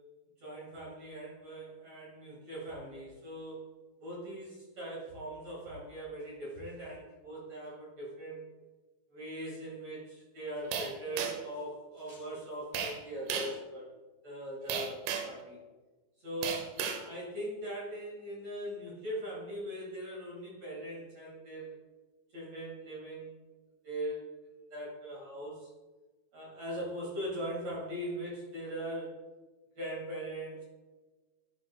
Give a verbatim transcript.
joint family and uh, and nuclear family. So both these type forms of family are very different, and both have different ways in which they are better of or worse off than the others, but the the family. So I think that in, in a nuclear family where there are only parents and their children living there in that uh, house, uh, as opposed to a joint family in which there are grandparents,